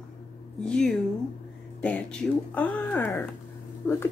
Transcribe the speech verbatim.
you that you are. Look at